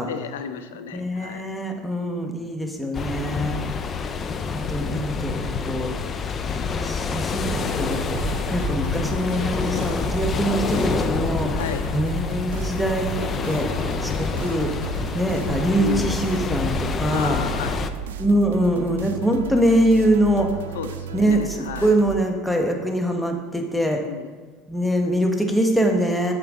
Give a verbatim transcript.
ええ、ありましたね、はい。ねえ、うん、いいですよね。あと、なんだっけ、えっと、写真だと、なんか昔の俳優さん、脇役の人たちも、はい。この辺の時代になって、すごく、ね、あ、リーチシューさんとか、はい。うんうんうん、なんかほんと盟友の、そうですね、ね、すっごいはい。もうなんか役にはまってて、ね、魅力的でしたよね。